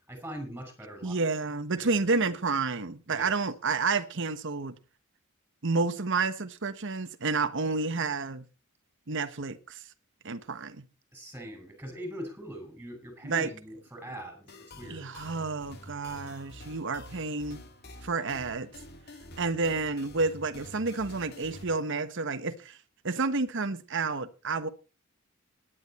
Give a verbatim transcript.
I find much better luck. Yeah, between them and Prime. Like I don't I, I've canceled most of my subscriptions and I only have Netflix and Prime. Same, because even with Hulu, you, you're paying like, for ads. It's weird. Oh gosh, you are paying for ads. And then with like if something comes on like H B O Max or like if if something comes out, I will